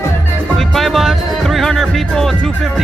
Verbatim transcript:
We buy about three hundred people, two fifty.